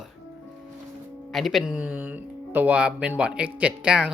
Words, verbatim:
อันนี้เป็นตัวเมนบอร์ด เอ็กซ์ เจ็ดสิบเก้า